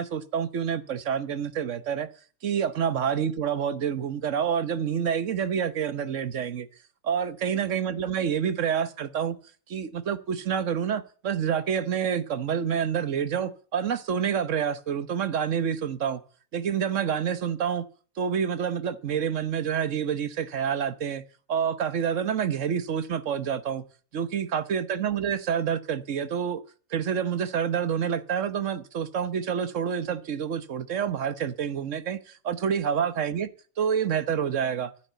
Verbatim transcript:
सोचता हूँ कि उन्हें परेशान करने से बेहतर है कि अपना बाहर ही थोड़ा बहुत देर घूम कर आओ और जब नींद आएगी जब ही आके अंदर लेट जाएँगे। और कहीं न कहीं मतलब मैं ये भी प्रयास करता हूँ कि मतलब कुछ ना करूँ ना, बस जाके अपने कंबल में अंदर लेट जाऊँ और ना सोने का प्रयास करूँ। तो मैं गाने भी सुनता हूँ, लेकिन जब मैं गाने सुनता हूँ तो भी मतलब मतलब मेरे मन में जो है अजीब-अजीब से ख़्याल आते हैं और काफ़ी ज़्यादा ना मैं गहरी सोच में पहुँच जाता हूँ, जो कि काफ़ी हद तक ना मुझे सर दर्द करती है। तो फिर से जब मुझे सर दर्द होने लगता है ना, तो मैं सोचता हूँ कि चलो छोड़ो इन सब चीज़ों को छोड़ते हैं और बाहर चलते हैं घूमने कहीं और थोड़ी हवा खाएँगे, तो ये बेहतर हो जाएगा।